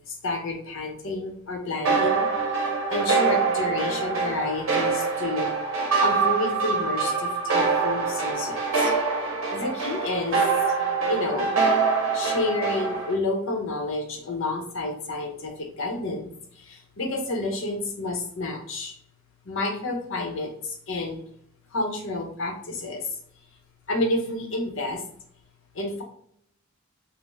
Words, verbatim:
staggered panting or planting, and short duration varieties to avoid the worst of typhoon seasons. The key is, you know, sharing local knowledge alongside scientific guidance because solutions must match microclimates and cultural practices. I mean, if we invest in